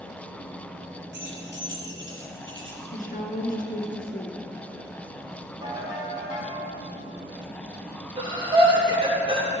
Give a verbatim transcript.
Strawberry fruit cake.